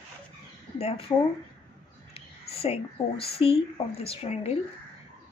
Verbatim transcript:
Therefore, seg O C of this triangle